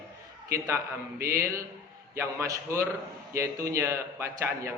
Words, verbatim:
Kita ambil yang masyhur, yaitunya bacaan yang